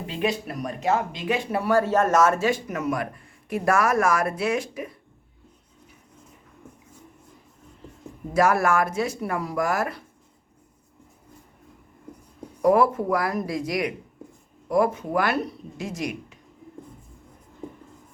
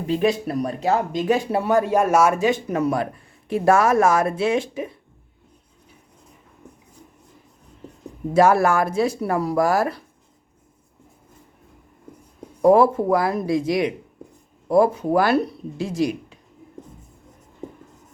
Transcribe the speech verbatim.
biggest number, क्या biggest number या largest number, कि the largest the largest number of one digit of one digit